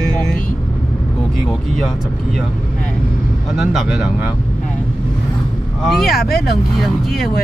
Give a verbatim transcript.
五支，五支五支啊，十支啊。哎。啊，咱六个人啊。哎。你也要两支两支的话。